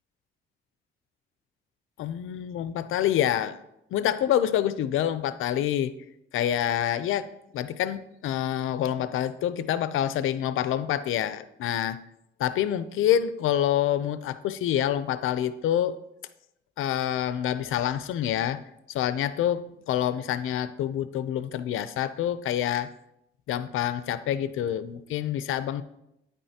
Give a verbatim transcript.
Om, lompat tali ya. Menurut aku bagus-bagus juga lompat tali. Kayak ya berarti kan eh, kalau lompat tali itu kita bakal sering lompat-lompat ya. Nah, tapi mungkin kalau menurut aku sih ya lompat tali itu eh, nggak bisa langsung ya. Soalnya tuh kalau misalnya tubuh tuh belum terbiasa tuh kayak gampang capek gitu. Mungkin bisa Bang